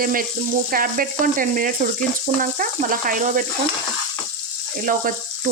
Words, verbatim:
cap పెట్టుకొని ten minutes ఉడికించుకున్నాక మళ్ళీ హైలో పెట్టుకొని ఇలా ఒక టూ